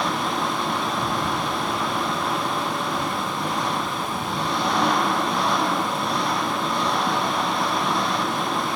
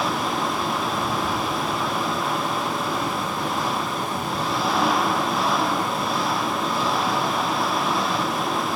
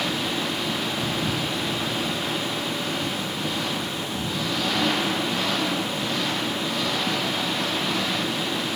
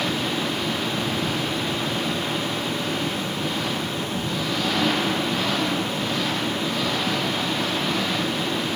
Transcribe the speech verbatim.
(no speech)